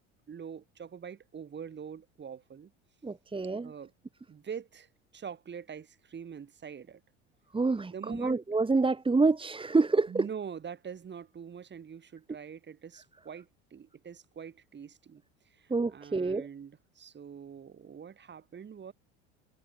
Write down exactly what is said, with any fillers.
low Chocobite overload waffle Okay. uh, with chocolate ice cream inside it. Oh my The God, moment, wasn't that too much? no, that is not too much, and you should try it. It is quite, ta- it is quite tasty. Okay. And so, what happened was